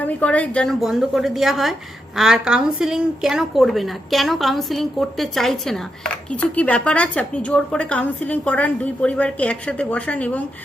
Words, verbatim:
আমি করে যেন বন্ধ করে দেওয়া হয়। আর কাউন্সিলিং কেন করবে না, কেন কাউন্সিলিং করতে চাইছে না, কিছু কি ব্যাপার আছে? আপনি জোর করে কাউন্সিলিং করান, দুই পরিবারকে একসাথে বসান এবং